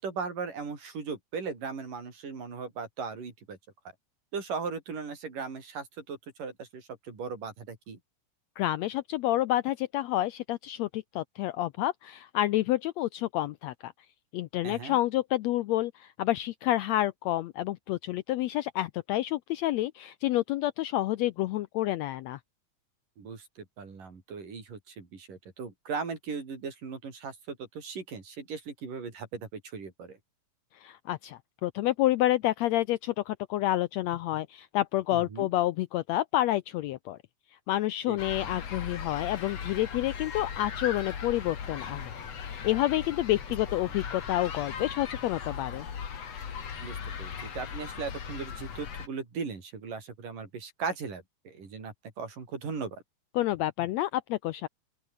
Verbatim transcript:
তো বারবার এমন সুযোগ পেলে গ্রামের মানুষের মনোভাব আর তো আরো ইতিবাচক হয়। তো শহরের তুলনায় আসলে গ্রামের স্বাস্থ্য তথ্য ছড়াতে আসলে সবচেয়ে বড় বাধাটা কি? গ্রামে সবচেয়ে বড় বাধা যেটা হয় সেটা হচ্ছে সঠিক তথ্যের অভাব আর নির্ভরযোগ্য উৎস কম থাকা। হ্যাঁ, ইন্টারনেট হ্যাঁ। সংযোগটা দুর্বল, আবার শিক্ষার হার কম এবং প্রচলিত বিশ্বাস এতটাই শক্তিশালী যে নতুন তথ্য সহজেই গ্রহণ করে নেয় না। বুঝতে পারলাম। তো এই হচ্ছে বিষয়টা। তো গ্রামের কেউ যদি আসলে নতুন স্বাস্থ্য তথ্য শিখেন, সেটি আসলে কিভাবে ধাপে, ধাপে ছড়িয়ে পড়ে? আচ্ছা, প্রথমে পরিবারে দেখা যায় যে ছোটখাটো করে আলোচনা হয়, তারপর হুম, গল্প হুম। বা অভিজ্ঞতা পাড়ায় ছড়িয়ে পড়ে। মানুষ জি। শোনে, আগ্রহী হয় এবং ধীরে ধীরে কিন্তু আচরণে পরিবর্তন আনে। এভাবেই কিন্তু ব্যক্তিগত অভিজ্ঞতা ও গল্পে সচেতনতা বাড়ে। বুঝতে পেরেছি। তো আপনি আসলে এতক্ষণ ধরে যে তথ্যগুলো দিলেন, সেগুলো আশা করি আমার বেশ কাজে লাগবে। এজন্য আপনাকে অসংখ্য ধন্যবাদ। কোনো ব্যাপার না, আপনাকেও স্বাগত।